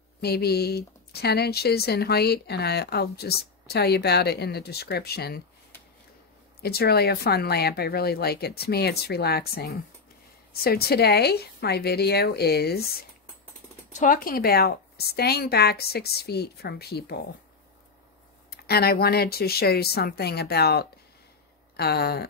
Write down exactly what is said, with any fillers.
maybe ten inches in height, and I, I'll just tell you about it in the description. It's really a fun lamp. I really like it. To me, it's relaxing. So today, my video is talking about staying back six feet from people. And I wanted to show you something about uh,